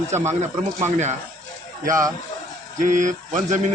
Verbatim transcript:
आमच्या मागण्या प्रमुख मागण्या या जी वन जमीन